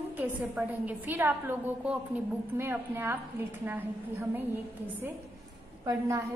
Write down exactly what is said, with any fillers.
कैसे पढ़ेंगे, फिर आप लोगों को अपनी बुक में अपने आप लिखना है कि हमें ये कैसे पढ़ना है।